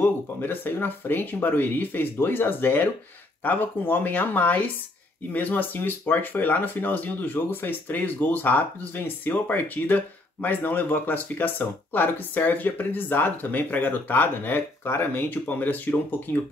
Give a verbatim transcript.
O Palmeiras saiu na frente em Barueri, fez dois a zero, tava com um homem a mais e mesmo assim o Sport foi lá no finalzinho do jogo, fez três gols rápidos, venceu a partida, mas não levou a classificação. Claro que serve de aprendizado também para a garotada, né? Claramente o Palmeiras tirou um pouquinho